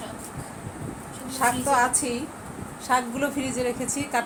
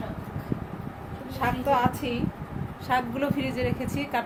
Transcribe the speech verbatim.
শাক তো আছেই, শাকগুলো ফ্রিজে রেখেছি।